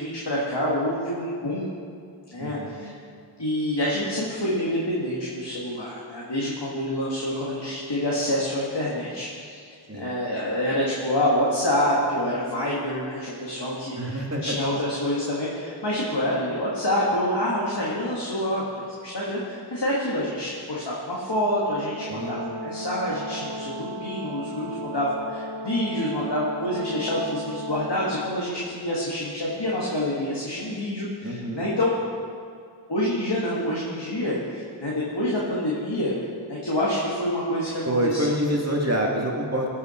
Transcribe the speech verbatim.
vinte pra cá houve um boom, né, e a gente sempre foi meio dependente do celular, né, desde quando ele lançou e quando a gente teve acesso à internet. Sim. Eh, era tipo, ah, o WhatsApp ou era Viber, né, tinha o pessoal que tinha outras coisas também, mas tipo, era ali o WhatsApp ou, ah, o Instagram lançou, ó, beleza, o Instagram, mas era aquilo, a gente postava uma foto, a gente mandava uma mensagem, tinha o seu grupinho, os grupos mandavam vídeos, mandavam coisas, a gente deixava aqueles vídeos guardados e quando a gente queria assistir, a gente abria a nossa galeria e assistia um vídeo, Uhum. né, então hoje em dia não, hoje em dia, né, depois da pandemia, né, que eu acho que foi uma coisa que Foi, foi um aconteceu divisor de águas, eu concordo